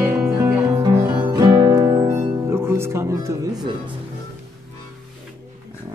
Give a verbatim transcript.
Look who's coming to visit.